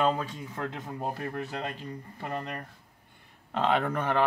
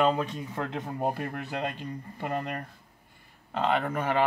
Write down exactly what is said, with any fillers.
I'm looking for different wallpapers that I can put on there. Uh, I don't know how to